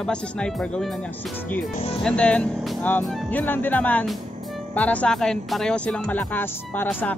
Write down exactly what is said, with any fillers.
Basta sniper, gawin na niya six gear. And then, um, yun lang din naman, para sa akin, pareho silang malakas. Para sa